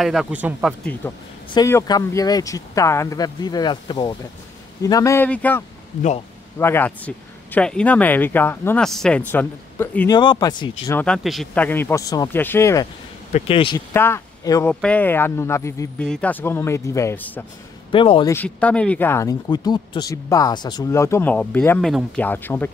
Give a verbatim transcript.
da cui sono partito. Se io cambierei città, andrei a vivere altrove. In America no, ragazzi, cioè in America non ha senso. In Europa sì, ci sono tante città che mi possono piacere, perché le città europee hanno una vivibilità secondo me diversa, però le città americane in cui tutto si basa sull'automobile a me non piacciono, perché